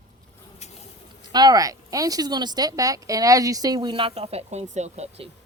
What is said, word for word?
All right, and she's going to step back, and as you see, we knocked off that queen cell cut too.